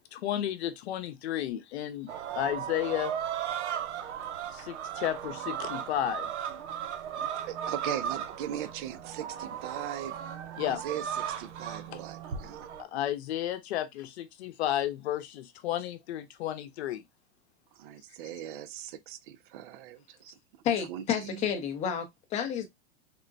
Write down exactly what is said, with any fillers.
twenty to twenty-three in Isaiah six, chapter sixty-five. Okay, look, give me a chance. sixty-five. Yeah. Isaiah sixty-five, what? No. Isaiah chapter sixty-five, verses twenty through twenty-three. Isaiah sixty-five. Hey, twenty. Pastor Candy, while Bonnie's